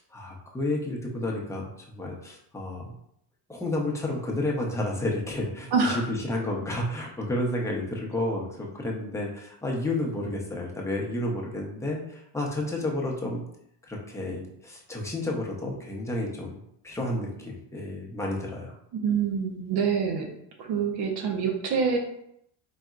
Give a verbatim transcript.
아 그 얘기를 듣고 나니까 정말 어 '콩나물처럼 그늘에만 자라서 이렇게 비실비실한 건가?' 뭐 그런 생각이 들고 좀 그랬는데 아 이유는 모르겠어요. 일단 왜 이유는 모르겠는데 아 전체적으로 좀 그렇게 정신적으로도 굉장히 좀 피로한 느낌이 많이 들어요. 음 네. 그게 참 육체